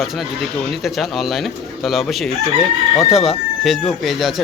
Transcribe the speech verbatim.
আছে না, যদি কেউ নিতে চান অনলাইনে তাহলে অবশ্যই ইউটিউবে অথবা ফেসবুক পেজ আছে